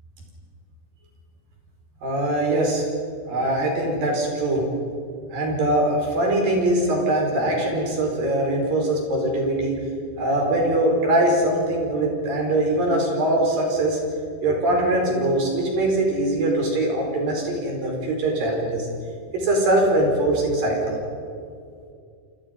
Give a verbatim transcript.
Uh, yes, uh, I think that's true. And the funny thing is, sometimes the action itself uh, reinforces positivity. Uh, when you try something with and uh, even a small success, your confidence grows, which makes it easier to stay optimistic in the future challenges. It's a self-reinforcing cycle.